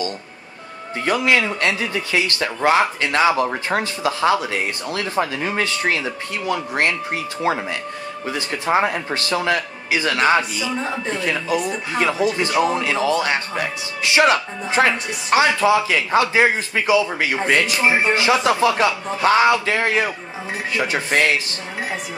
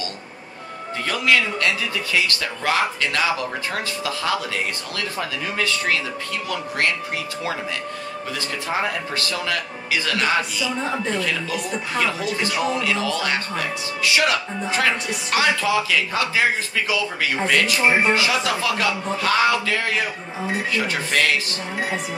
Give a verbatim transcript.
The young man who ended the case that rocked Inaba returns for the holidays, only to find a new mystery in the P one Grand Prix tournament. With his katana and persona Izanagi, persona he can, o he can hold his own in all aspects. Shut up! Trent, I'm talking! How dare you speak over me, you bitch! Shut the fuck up! How dare you! Shut your face!